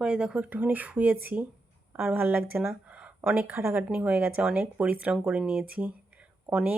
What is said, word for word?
পরে দেখো একটুখানি শুয়েছি, আর ভাল লাগছে না, অনেক খাটাখাটনি হয়ে গেছে, অনেক পরিশ্রম করে নিয়েছি, অনেক